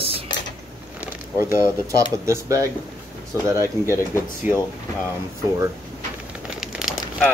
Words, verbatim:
or the, the top of this bag so that I can get a good seal um, for